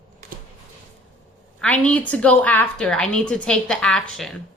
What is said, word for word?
I need to go after. I need to take the action.